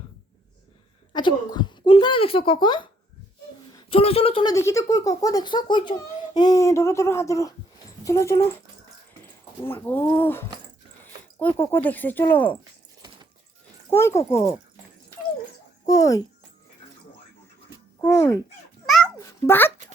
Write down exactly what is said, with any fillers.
আচ্ছা কোনখানে দেখছো কক? চলো চলো চলো দেখি তো কই কক দেখছো কই? এ ধরো ধরো হাত ধরো, চলো চলো। মাগো কই কক দেখছে? চলো কই কক কই কই বাঘ